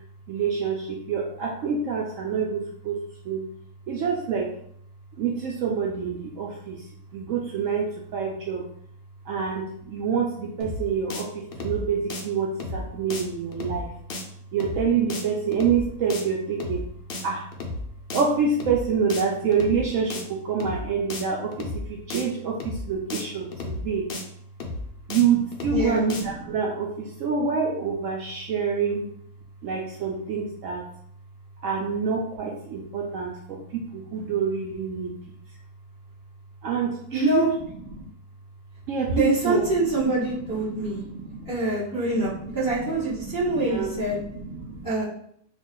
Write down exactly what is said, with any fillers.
relationship, your acquaintance are not even supposed to. It's just like meeting somebody in the office. You go to nine to five job and you want the person in your office to know basically what is happening in your life. You're telling the person any step you're taking. Ah, office person know that your relationship will come and end in that office. If you change office location today, you would still yeah. want to that that office. So why oversharing like some things that are not quite important for people who don't really need it? And you know, yeah, There's please go. something somebody told me uh, growing up, because I told you the same way you Yeah. said uh,